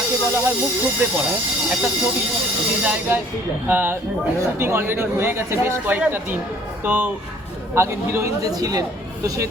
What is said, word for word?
বলা হয় মুখ থুবড়ে পড়া একটা ছবি যে জায়গায় শুটিং অলরেডি হয়ে গেছে বেশ কয়েকটা দিন। তো আগের হিরোইন যে ছিলেন তো সে